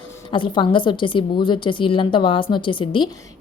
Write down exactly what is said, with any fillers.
అసలు ఫంగస్ వచ్చేసి బూజు వచ్చేసి ఇల్లంతా వాసన వచ్చేసిద్ది.